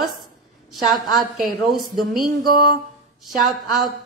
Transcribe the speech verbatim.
Shout out kay Rose Domingo. Shout out